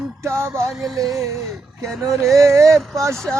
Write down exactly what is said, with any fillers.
ঘন্টা বাজলে কেন রে পাশা